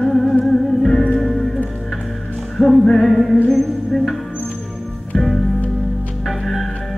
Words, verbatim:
Amazing.